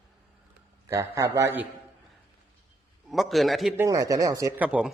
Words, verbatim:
ก็คาดว่าอีกบ่เกินอาทิตย์นึงน่าจะแล้วเสร็จครับผม